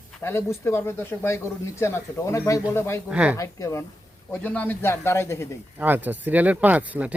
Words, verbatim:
তাহলে বুঝতে পারবে দর্শক ভাই গরুর নিচে না ছোট। অনেক ভাই বলে ভাই গরুর হাইট কেমন, ওই জন্য আমি দাঁড়াই দেখে দেই। আচ্ছা সিরিয়ালের পাঁচ না